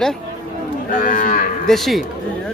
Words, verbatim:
দেশি